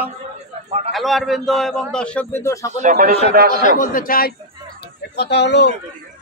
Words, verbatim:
খেলোয়াড়বৃন্দ এবং দর্শকবৃন্দ সকলের কথা বলতে চাই। কথা হলো